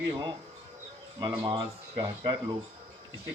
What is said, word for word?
हूँ मलमास कहकर लोग इसे